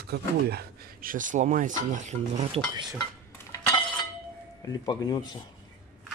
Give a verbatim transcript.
Какую? Сейчас сломается нахрен вороток и все. Или погнется.